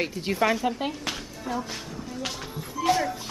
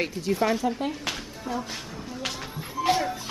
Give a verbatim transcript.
Did you find something? No.